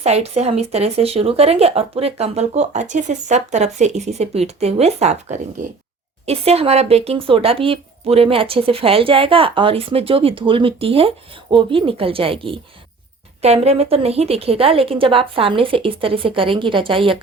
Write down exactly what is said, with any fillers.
Side से हम इस तरह से शुरू करेंगे और पूरे कंबल को अच्छे से सब तरफ से इसी से पीटते हुए साफ करेंगे। इससे हमारा बेकिंग सोडा भी पूरे में अच्छे से फैल जाएगा और इसमें जो भी धूल मिट्टी है वो भी निकल जाएगी। कैमरे में तो नहीं दिखेगा, लेकिन जब आप सामने से इस तरह से करेंगी रजाई या